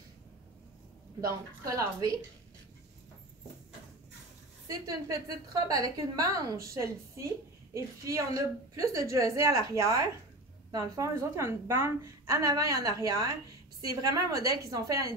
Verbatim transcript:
Donc, col enlevé. C'est une petite robe avec une manche, celle-ci. Et puis, on a plus de jersey à l'arrière. Dans le fond, eux autres, ils ont une bande en avant et en arrière. C'est vraiment un modèle qu'ils ont fait l'année